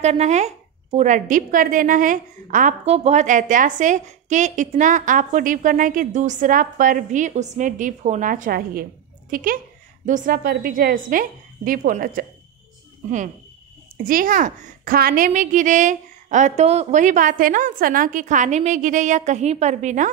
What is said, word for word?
करना है, पूरा डीप कर देना है। आपको बहुत एहतियात से कि इतना आपको डीप करना है कि दूसरा पर भी उसमें डीप होना चाहिए, ठीक है, दूसरा पर भी जो है उसमें डीप होना चाहिए। जी हाँ, खाने में गिरे तो वही बात है ना सना कि खाने में गिरे या कहीं पर भी ना